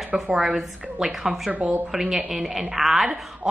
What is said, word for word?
before I was like comfortable putting it in an ad.